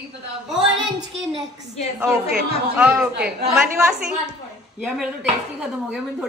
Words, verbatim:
Orange के next. Okay okay मनीवा Singh, यार मेरा तो टेस्ट ही खत्म हो गया। मैं